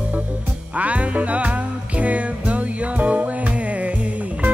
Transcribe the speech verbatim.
I know I care though you're away.